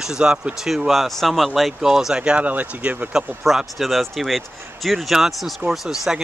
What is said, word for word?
Finishes off with two uh, somewhat late goals. I gotta let you give a couple props to those teammates. Judah Johnson scores those second